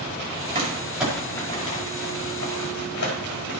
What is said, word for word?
(no speech)